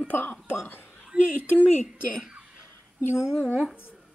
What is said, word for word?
Pappa, jättemycket. Ja.